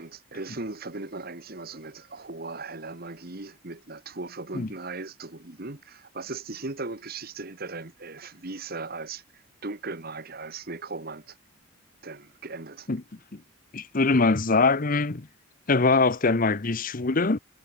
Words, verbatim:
Und Elfen verbindet man eigentlich immer so mit hoher, heller Magie, mit Naturverbundenheit, hm. Druiden. Was ist die Hintergrundgeschichte hinter deinem Elf? Wie ist er als Dunkelmagier, als Nekromant denn geendet? Ich würde mal sagen, er war auf der Magieschule